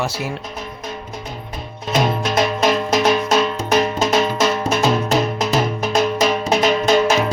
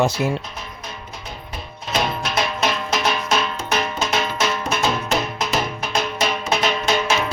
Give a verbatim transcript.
Pasin.